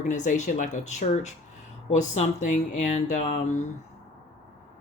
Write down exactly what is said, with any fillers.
organization like a church or something, and um,